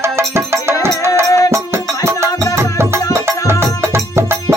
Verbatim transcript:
(no speech)